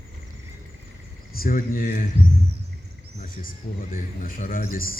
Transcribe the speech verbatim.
Сьогодні наші спогади, наша радість